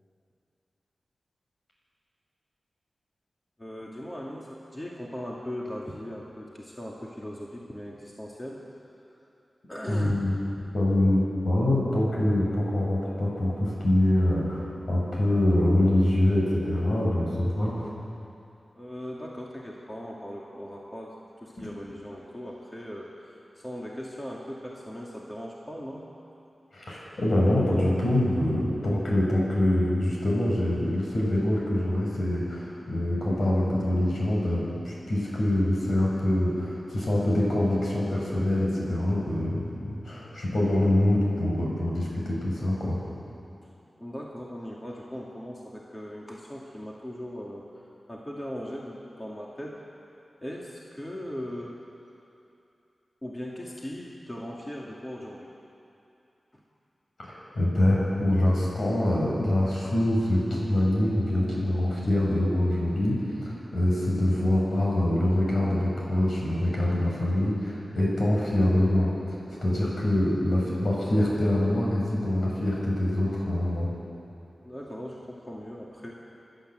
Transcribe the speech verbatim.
Euh, dis-moi, Amine, ça te dit qu'on parle un peu de la vie, un peu de questions un peu philosophiques ou bien existentielles? Euh, ça me va, tant que, tant qu'on rentre pas dans tout ce qui est euh, un peu euh, religieux, et cetera, ben, ça va. Euh, d'accord, t'inquiète pas, on parle, on va pas de tout ce qui est religion et tout. Après, euh, ce sont des questions un peu personnelles, ça te dérange pas, non? Eh ben non, pas du tout. Euh, tant que, tant que, justement, j'ai, le seul bémol que j'aurais, c'est euh, qu'on parle un peu de religion, ben, puisque c'est un peu, ce sont un peu des convictions personnelles, et cetera. Euh, je suis pas dans le mood pour, pour discuter tout ça, quoi. D'accord, on y va. Du coup, on commence avec euh, une question qui m'a toujours euh, un peu dérangé de- dans ma tête. Est-ce que, euh, ou bien qu'est-ce qui te rend fier de toi aujourd'hui? Eh ben, pour l'instant, euh, la chose qui m'anime ou bien qui me rend fier de moi aujourd'hui, euh, c'est de voir euh, le regard de mes proches, le regard de ma famille étant fier de moi. C'est-à-dire que la fi- ma fierté à moi réside dans la fierté des autres en moi. D'accord, je comprends mieux. Après.